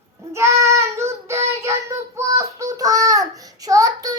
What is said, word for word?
যান, যুদ্ধের জন্য প্রস্তুত হন। শত্রু